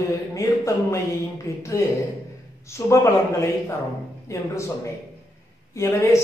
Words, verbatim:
நீர்த்தன்மையையும் பெற்று சுபபலன்களை தரும் என்று சொன்னேன். எனவே